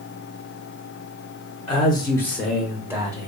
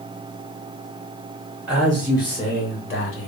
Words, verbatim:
As you say that